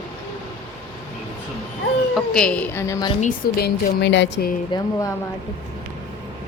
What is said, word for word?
Okay, અને અમારા મીસુબેન જો મેળા છે રમવા માટે.